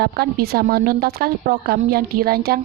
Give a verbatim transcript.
diharapkan bisa menuntaskan program yang dirancang